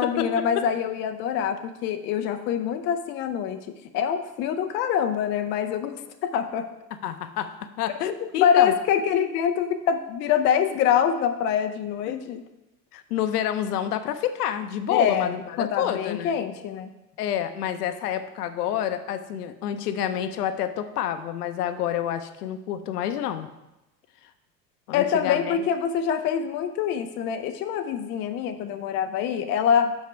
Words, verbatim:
menina, mas aí eu ia adorar, porque eu já fui muito assim à noite. É um frio do caramba, né? Mas eu gostava. Parece Então, que aquele vento fica- vira dez graus na praia de noite. no verãozão dá pra ficar, de boa, a É, madrugada quando tá toda, bem né? quente, né? É, mas essa época agora, assim, antigamente eu até topava, mas agora eu acho que não curto mais, não. É também porque Antigamente. você já fez muito isso, né? Eu tinha uma vizinha minha, quando eu morava aí, ela